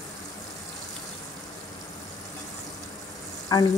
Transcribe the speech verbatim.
आणि